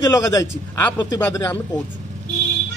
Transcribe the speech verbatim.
लगा जाइए आ प्रतिवाद में आम कहूँ।